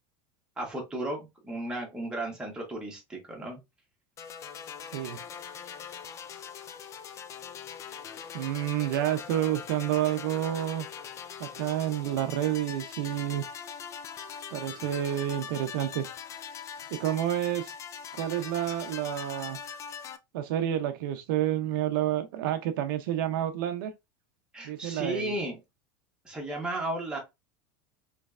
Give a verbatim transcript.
a futuro una, un gran centro turístico, ¿no? Sí. Mm, ya estuve buscando algo acá en la red y sí parece interesante. ¿Y cómo es? ¿Cuál es la, la, la serie de la que usted me hablaba? Ah, que también se llama Outlander. Dice sí, la de... se llama Outlander.